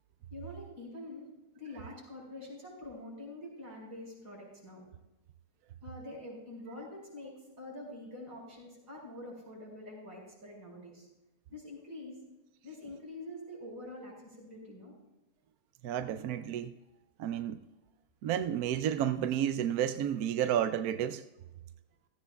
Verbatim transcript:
You know, like even the large corporations are promoting the plant-based products now. Uh, their in- involvements makes uh, the vegan options are more affordable and widespread nowadays. This increase this increases the overall accessibility, no? Yeah, definitely. I mean, when major companies invest in vegan alternatives,